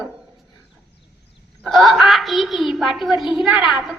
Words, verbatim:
अ आ इ E पाटीवर लिहिणारा तो